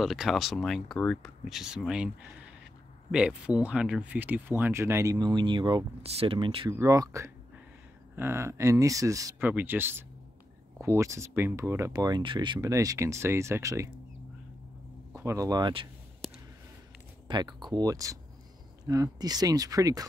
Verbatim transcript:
got the Castlemaine group, which is the main, about four hundred fifty, four hundred eighty million year old sedimentary rock. Uh, and this is probably just quartz that's been brought up by intrusion, but as you can see, it's actually quite a large pack of quartz. Uh, this seems pretty